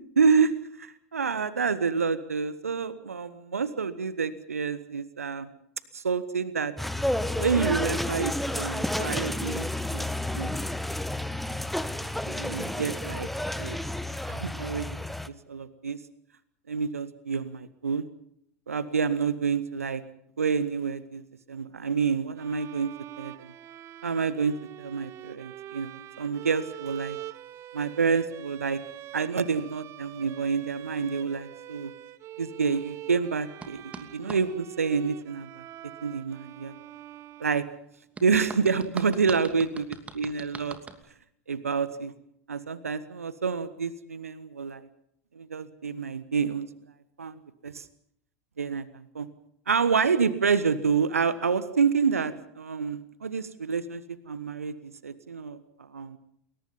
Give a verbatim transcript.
Ah, that's a lot though. So um, most of these experiences are something that when you remember it, you cry because let me get my phone. Sorry to face all of this. Let me just be on my phone. Probably I'm not going to like go anywhere this December. I mean, what am I going to tell them? How am I going to tell my parents? You know, some girls will like, my parents will like, I know they will not tell me, but in their mind they will like, so this girl, you came back, here, you you don't even say anything about getting a man. Yeah, like their, their body language will be saying a lot about it. And sometimes some of, some of these women will like, let me just day my day until I found the person, then I can come. And why the pressure though? I, I was thinking that um all this relationship and marriage is setting up um